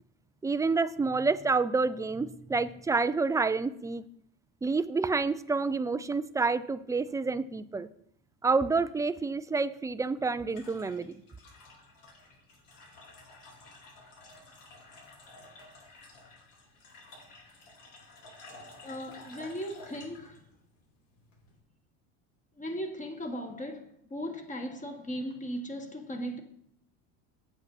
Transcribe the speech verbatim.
Even the smallest outdoor games like childhood hide and seek leave behind strong emotions tied to places and people. Outdoor play feels like freedom turned into memory. Uh, when you think when you think about it, both types of game teach us to connect